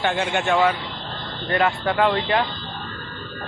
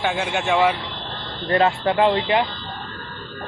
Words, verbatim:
আগারগা যাওয়ার যে রাস্তাটা ওইটা